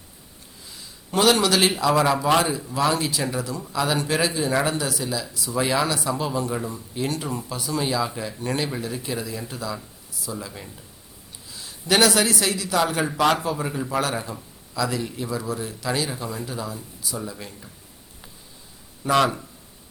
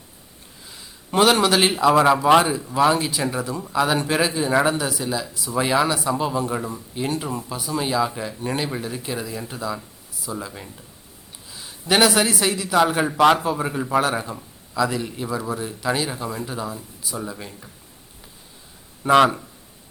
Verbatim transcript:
முதன் முதலில் அவர் அவ்வாறு வாங்கி சென்றதும் அதன் பிறகு நடந்த சில சுவையான சம்பவங்களும் இன்றும் பசுமையாக நினைவில் இருக்கிறது என்றுதான் சொல்ல வேண்டும். தினசரி செய்தித்தாள்கள் பார்ப்பவர்கள் பல ரகம், அதில் இவர் ஒரு தனி ரகம் என்றுதான் சொல்ல வேண்டும். நான்